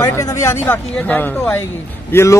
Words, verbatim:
White नवी आनी बाकी है, जाएगी तो आएगी। ये